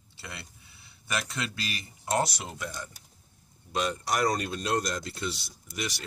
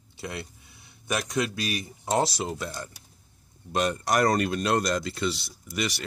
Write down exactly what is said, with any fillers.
Okay, that could be also bad, but I don't even know that because this